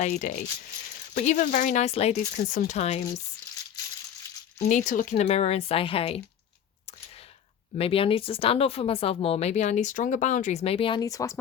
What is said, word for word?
lady. But even very nice ladies can sometimes need to look in the mirror and say, hey, maybe I need to stand up for myself more. Maybe I need stronger boundaries. Maybe I need to ask